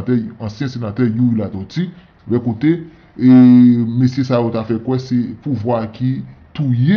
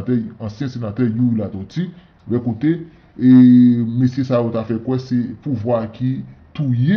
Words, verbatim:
ancien sénateur Yuri Latoti, le côté et monsieur ça a fait quoi c'est pouvoir qui touiller